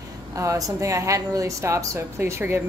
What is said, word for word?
uh, something I hadn't really stopped, so please forgive me.